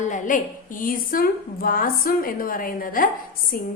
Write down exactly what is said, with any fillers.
അല്ലേ. ഈസും വാസും എന്ന് പറയുന്നത് സിംഗിൾ